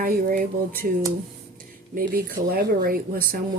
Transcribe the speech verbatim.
How you're able to maybe collaborate with someone